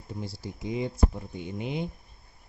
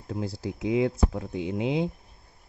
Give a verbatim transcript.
demi sedikit seperti ini.